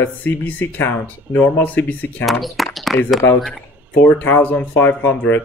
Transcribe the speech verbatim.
C B C count, normal C B C count is about four thousand five hundred